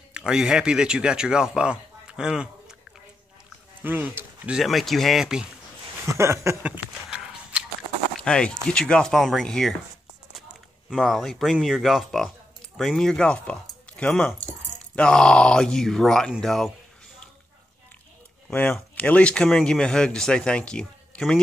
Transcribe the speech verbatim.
Are you happy that you got your golf ball? Hmm. Hmm. Does that make you happy? Hey, get your golf ball and bring it here. Molly, bring me your golf ball. Bring me your golf ball. Come on. Oh, you rotten dog. Well, at least come here and give me a hug to say thank you. Come here and